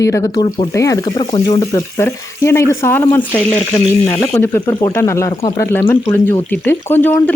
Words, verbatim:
சீரகத்தூள் போட்டேன். அதுக்கப்புறம் கொஞ்சோண்டு பெப்பர், ஏன்னா இது சாலமான் ஸ்டைலில் இருக்கிற மீன்னால கொஞ்சம் பெப்பர் போட்டால் நல்லாயிருக்கும். அப்புறம் லெமன் புழிஞ்சு ஊற்றிட்டு கொஞ்சோண்டு